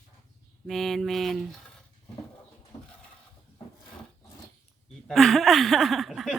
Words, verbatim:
แมนแมนอีตา